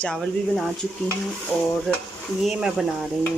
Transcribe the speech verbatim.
चावल भी बना चुकी हूँ और ये मैं बना रही हूँ